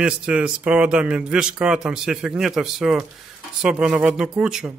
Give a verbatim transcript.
Вместе с проводами движка, там все фигни, это все собрано в одну кучу.